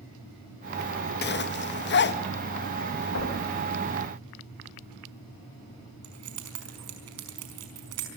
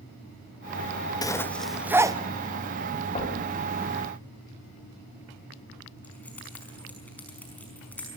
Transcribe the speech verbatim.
(no speech)